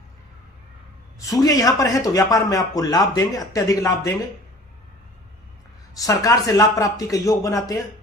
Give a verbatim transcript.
सूर्य यहां पर है तो व्यापार में आपको लाभ देंगे, अत्यधिक लाभ देंगे। सरकार से लाभ प्राप्ति का योग बनाते हैं।